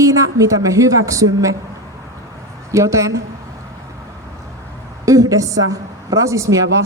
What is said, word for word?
siinä, mitä me hyväksymme, joten yhdessä rasismia vastaan